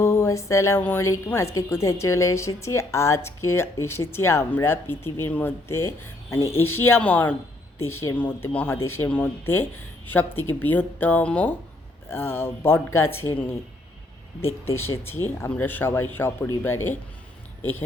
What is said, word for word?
আসসালামু আলাইকুম। আজকে কোথায় চলে এসেছি? আজকে এসেছি আমরা পৃথিবীর মধ্যে মানে এশিয়া মহাদেশের মধ্যে মহাদেশের মধ্যে সবথেকে বৃহত্তম বটগাছের দেখতে এসেছি আমরা সবাই সপরিবারে। এখানে